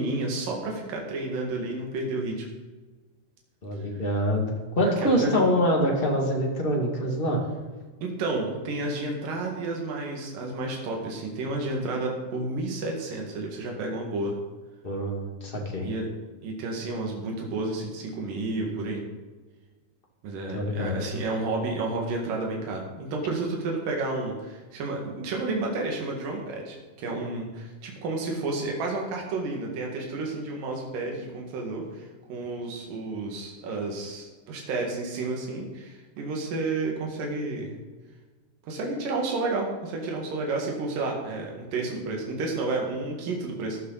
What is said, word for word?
só pra ficar treinando ali e não perder o ritmo. Tô ligado. Quanto Aquela custa academia. uma daquelas eletrônicas lá? Então, tem as de entrada e as mais, as mais top, assim. Tem umas de entrada por mil e setecentos ali, você já pega uma boa. Hum, saquei. E, e tem, assim, umas muito boas, assim, de cinco mil, por aí. Mas Tô é, é, ligado. assim, é um hobby, é um hobby de entrada bem caro. Então, por isso eu tô tentando pegar um... Chama, não chama nem bateria, chama drum pad. Que é um... Tipo, como se fosse... É quase uma cartolina. Tem a textura, assim, de um mousepad de computador. Com os... os as, os tabs em cima, assim. E você consegue... Consegue tirar um som legal. Consegue tirar um som legal, assim, por, sei lá, é, um terço do preço. Um terço não, é um quinto do preço.